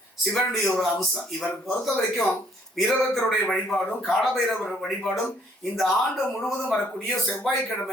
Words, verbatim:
சிவனுடைய ஒரு அம்சம். இவர் பொறுத்த வரைக்கும் வீரபத்திரருடைய வழிபாடும் காலபைரவர் வழிபாடும் இந்த ஆண்டு முழுவதும் வரக்கூடிய செவ்வாய்க்கிழமை